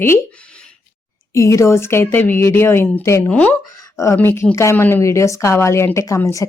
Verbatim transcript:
ఈ రోజుకైతే వీడియో ఇంతేను. మీకు ఇంకా ఏమైనా వీడియోస్ కావాలి అంటే కామెంట్ సెక్షన్